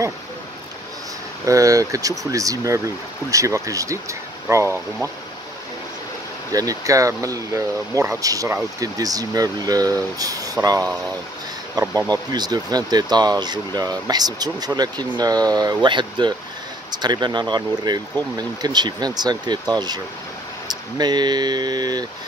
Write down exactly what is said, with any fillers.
آه كتشوفوا لي زيمابل كلشي باقي جديد راه هما يعني كامل مور هاد الشجره عاود كاين دي زيمابل راه ربما بلوس دو عشرين ايطاج ولا ما حسبتهمش ولكن آه واحد تقريبا انا غنوريه لكم ما يمكنش خمسة وعشرين ايطاج مي